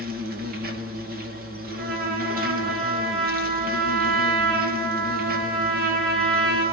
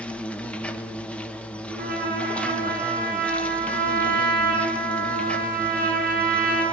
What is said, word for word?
(no speech)